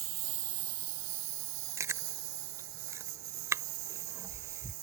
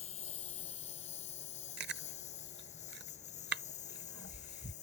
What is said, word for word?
(no speech)